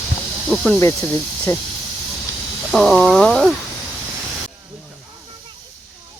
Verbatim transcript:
উকুন বেছে দিচ্ছে। ও